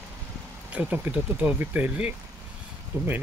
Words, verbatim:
C'è il tampito vitelli domenica.